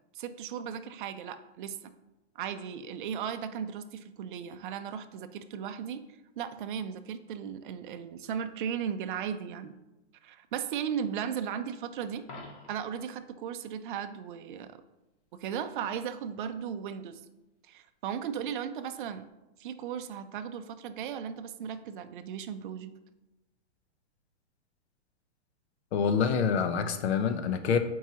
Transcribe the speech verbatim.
ست شهور بذاكر حاجة، لا لسه عادي. ال إيه آي ده كان دراستي في الكلية، هل أنا رحت ذاكرته لوحدي؟ لا تمام، ذاكرت السمر تريننج العادي يعني. بس يعني من البلانز اللي عندي الفترة دي، أنا اوريدي خدت كورس ريد هات و... وكده، فعايزة اخد برضو ويندوز. فممكن تقولي لو انت مثلا في كورس هتاخده الفترة الجاية، ولا انت بس مركز على الجراديويشن بروجكت؟ والله على العكس تماما، انا كاب